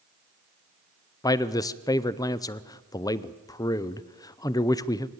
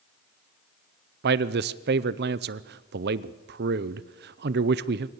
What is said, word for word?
In spite of this favored Lancer, the label Prude, under which we have